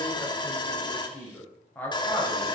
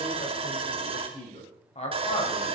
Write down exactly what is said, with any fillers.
of Princess Bathsheba, our father